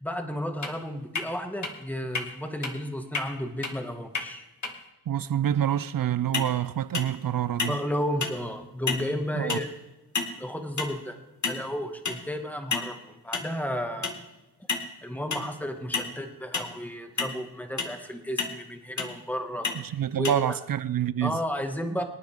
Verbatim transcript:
بعد ما الواد هربهم بدقيقه واحده الضباط الانجليز واصلين عنده البيت ما لقاهمش. وصلوا البيت مالوش اللي هو اخوات امير كرارة ده ما لقاهمش. اه جم جايين بقى ايه اخوات الظابط ده ما لقاهوش، ازاي بقى مهربهم. بعدها المهم حصلت مشادات بقى ويضربوا بمدافع في الاسم من هنا ومن بره عشان يطلعوا العسكري الانجليزي. اه عايزين بقى